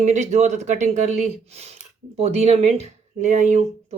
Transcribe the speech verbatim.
मिर्च दो अदद कटिंग कर ली, पुदीना मिंट ले आई हूँ। तो